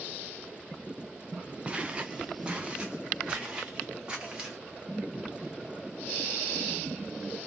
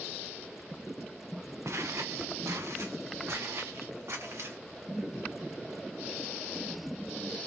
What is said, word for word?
(no speech)